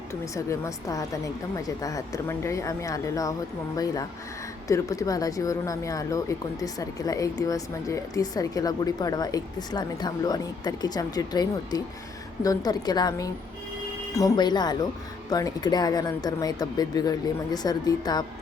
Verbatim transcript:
तुम्ही सगळे मस्त आहात आणि एकदम मजेत आहात. तर मंडळी, आम्ही आलेलो आहोत मुंबईला. तिरुपती बालाजीवरून आम्ही आलो एकोणतीस तारखेला. एक दिवस म्हणजे तीस तारखेला गुढीपाडवा, एकतीसला आम्ही थांबलो आणि एक तारखेची आमची ट्रेन होती. दोन तारखेला आम्ही मुंबईला आलो. पण इकडे आल्यानंतर माझी तब्येत बिघडली, म्हणजे सर्दी ताप